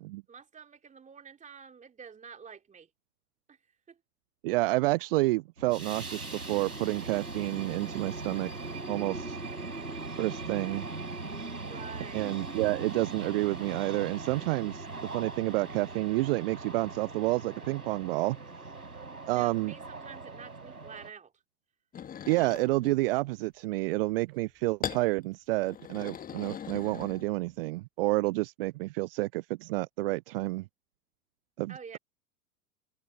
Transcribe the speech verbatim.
My stomach in the morning time, it does not like me. Yeah, I've actually felt nauseous before putting caffeine into my stomach almost first thing. And yeah, it doesn't agree with me either. And sometimes the funny thing about caffeine, usually it makes you bounce off the walls like a ping pong ball. Um, yeah, for me, sometimes it knocks me flat out. Yeah, it'll do the opposite to me. It'll make me feel tired instead, and I, and I, and I won't want to do anything. Or it'll just make me feel sick if it's not the right time of, oh, yeah.